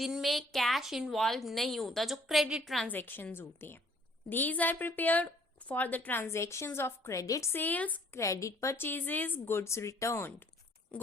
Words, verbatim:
जिनमें cash involve नहीं होता, जो क्रेडिट ट्रांजेक्शन्स होती हैं. These are prepared for the transactions of credit sales, credit purchases, goods returned.